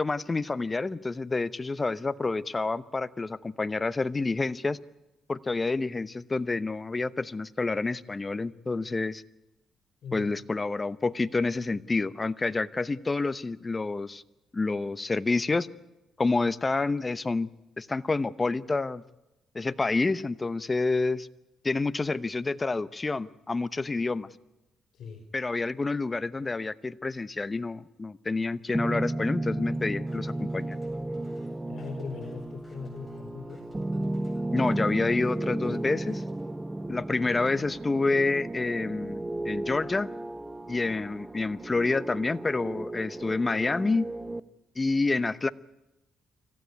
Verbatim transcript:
más que mis familiares, entonces de hecho ellos a veces aprovechaban para que los acompañara a hacer diligencias, porque había diligencias donde no había personas que hablaran español, entonces pues les colaboraba un poquito en ese sentido, aunque allá casi todos los, los, los servicios, como están, eh, son, es tan cosmopolita ese país, entonces tiene muchos servicios de traducción a muchos idiomas. Sí. Pero había algunos lugares donde había que ir presencial y no, no tenían quien hablara español, entonces me pedían que los acompañara. No, ya había ido otras dos veces. La primera vez estuve en, en Georgia y en, y en Florida también, pero estuve en Miami y en Atlanta.